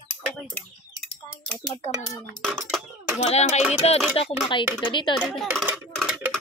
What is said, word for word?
Okay lang. Kahit magkamay lang. Wala lang kayo dito. Dito ako makayo dito. Dito, dito.